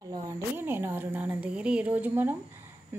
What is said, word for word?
Hello అండి, నేను అరుణానందగిరి. ఈరోజు మనం